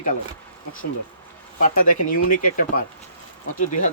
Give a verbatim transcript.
colour, খুব সুন্দর পাটটা দেখেন, ইউনিক একটা পাট, মাত্র দুই